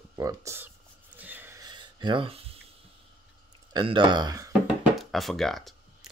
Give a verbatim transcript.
But yeah, and uh, I forgot.